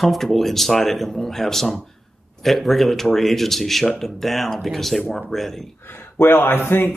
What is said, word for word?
comfortable inside it and won't have some regulatory agency shut them down because yes. they weren't ready. Well, I think